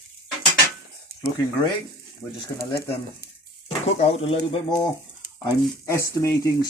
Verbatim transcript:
It's looking great. We're just going to let them cook out a little bit more. I'm estimating